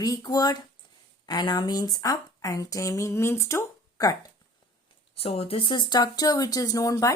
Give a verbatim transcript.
Greek word. Anna means up and taming means to cut. So this is structure which is known by